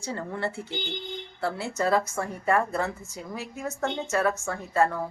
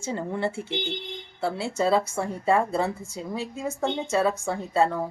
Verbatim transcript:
છે ને હું નથી કહેતી, તમને ચરક સંહિતા ગ્રંથ છે, હું એક દિવસ તમને ચરક સંહિતાનો